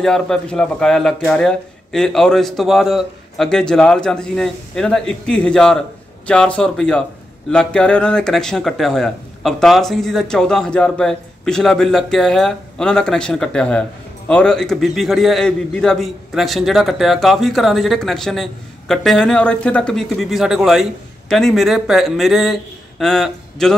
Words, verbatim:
हज़ार रुपये पिछला बकाया लग के आ रहा है और इस तो बाद अगे जलाल चंद जी ने इन्हों का इक्की हज़ार चार सौ रुपया लग के आ रहा है, उन्होंने कनैक्शन कट्टिया होया। अवतार सिंह जी का चौदह हज़ार रुपये पिछला बिल लग के आया है, उन्होंने कनैक्शन कट्टिया होया। और एक बीबी खड़ी है, ये बीबी का भी कनैक्शन जिहड़ा कट्टिया, काफ़ी घरां दे जिहड़े कनैक्शन ने कट्टे हुए हैं। और इत्थे तक भी एक बीबी साडे कोल आई, कहंदी मेरे पै मेरे जदों